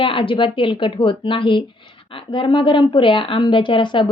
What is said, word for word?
अजिबात तेलकट होत नाही. गरमागरम पुऱ्या आंब्याच्या रसाबरोबर